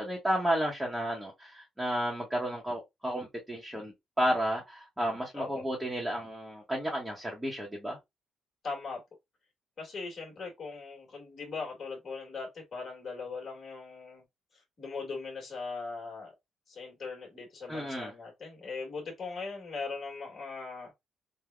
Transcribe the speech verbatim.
Ano, eh, tama lang siya na ano, na magkaroon ng ka kakompetisyon para, ah, mas Oo. mapabuti nila ang kanya-kanyang serbisyo, 'di ba? Tama po. Kasi siyempre kung kung 'di ba katulad po ng dati parang dalawa lang yung dumodomina sa sa internet dito sa bansa Mm. natin. Eh, buti po ngayon meron ng mga